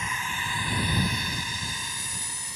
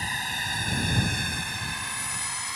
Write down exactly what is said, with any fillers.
(no speech)